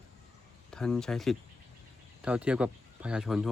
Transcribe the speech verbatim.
ท่านใช้สิทธิ์เท่าเทียบกับประชาชนทั่ว